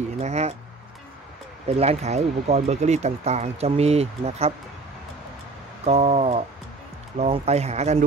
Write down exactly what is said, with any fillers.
นะฮะเป็นร้านขายอุปกรณ์เบเกอรี่ต่างๆจะมีนะครับก็ลองไปหากันดู